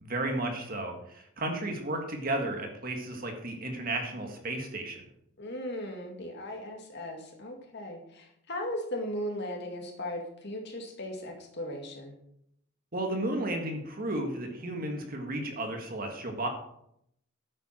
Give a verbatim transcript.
Very much so. Countries work together at places like the International Space Station. Mm, the I S S. Okay. How has the moon landing inspired future space exploration? Well, the moon landing proved that humans could reach other celestial bodies.